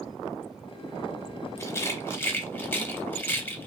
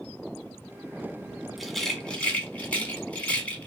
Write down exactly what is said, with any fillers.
(no speech)